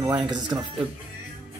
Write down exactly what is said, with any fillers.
land because it's gonna. It,